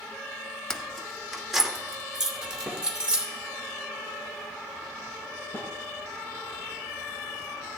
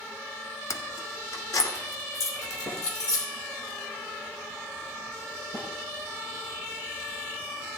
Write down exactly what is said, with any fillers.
(no speech)